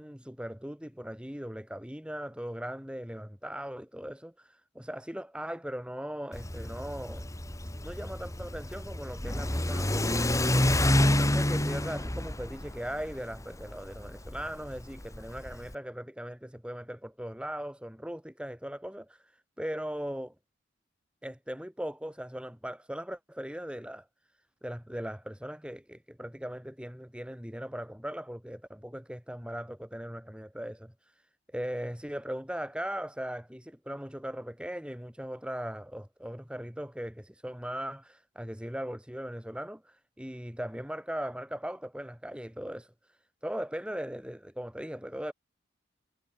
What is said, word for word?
un Super Tutti por allí, doble cabina, todo grande, levantado y todo eso. O sea, sí los hay, pero no, este, no, no llama tanto la atención como lo que es la costa napolitana. No sé que cierta, así como un fetiche que hay de, las, de, los, de los venezolanos, es decir, que tenemos una camioneta que prácticamente se puede meter por todos lados, son rústicas y toda la cosa, pero este, muy poco, o sea, son las, pa- son las preferidas de, la, de, las, de las personas que, que, que prácticamente tienen, tienen dinero para comprarlas, porque tampoco es que es tan barato que tener una camioneta de esas. Eh, si me preguntas acá, o sea, aquí circula mucho carro pequeño y muchos otras, o- otros carritos que, que sí son más accesibles al bolsillo del venezolano y también marca, marca pauta pues en las calles y todo eso. Todo depende de, de- de- de- como te dije, pues todo